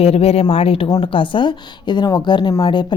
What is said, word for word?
ಬೇರೆ ಬೇರೆ ಮಾಡಿ ಇಟ್ಕೊಂಡು ಕಾಸ ಇದನ್ನು ಒಗ್ಗರಣೆ ಮಾಡಿ